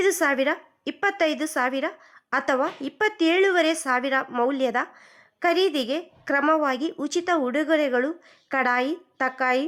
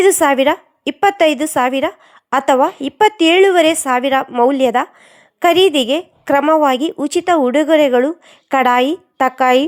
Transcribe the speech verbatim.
ಹದಿನೈದು ಸಾವಿರ, ಇಪ್ಪತ್ತೈದು ಸಾವಿರ ಅಥವಾ ಇಪ್ಪತ್ತೇಳೂವರೆ ಸಾವಿರ ಮೌಲ್ಯದ ಖರೀದಿಗೆ ಕ್ರಮವಾಗಿ ಉಚಿತ ಉಡುಗೊರೆಗಳು, ಕಡಾಯಿ, ತಕಾಯಿ,